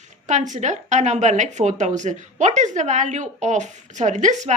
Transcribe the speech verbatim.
Consider a number like four thousand. What is the value of, sorry, this value